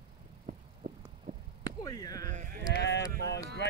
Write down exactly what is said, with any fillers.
Oh yeah! Yeah, boys, great.